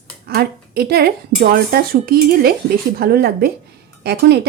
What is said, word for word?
আর এটার জলটা শুকিয়ে গেলে বেশি ভালো লাগবে। এখন এটা